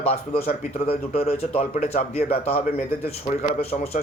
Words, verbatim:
বাস্তুদোষ আর পিত্রদোষ দুটোই রয়েছে। তলপেটে চাপ দিয়ে ব্যথা হবে। মেয়েদের যে শরীর খারাপের সমস্যা